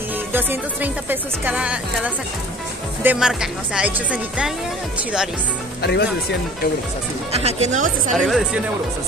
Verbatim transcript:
doscientos treinta pesos cada, cada saco de marca, o sea, hechos en Italia, chidoris. Arriba no. de cien euros, así. Ajá, que nuevos te salen. Arriba de cien euros, así.